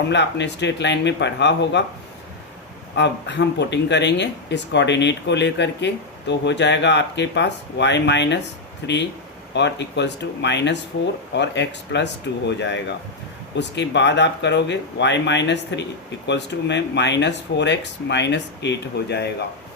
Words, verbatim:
Formula आपने straight line में पढ़ा होगा। अब हम पुटिंग करेंगे इस कोऑर्डिनेट को लेकर के, तो हो जाएगा आपके पास y माइनस थ्री और इक्वल्स टू माइनस फोर और x प्लस टू हो जाएगा। उसके बाद आप करोगे y minus three equals to में minus four x minus eight हो जाएगा।